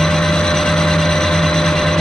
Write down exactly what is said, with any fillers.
(no speech)